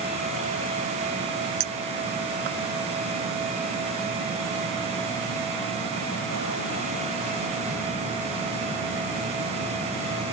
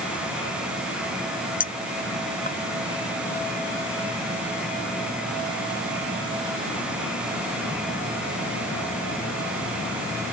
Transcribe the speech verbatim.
(no speech)